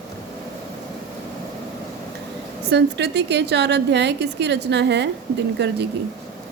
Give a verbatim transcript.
संस्कृति के चार अध्याय किसकी रचना है? दिनकर जी की।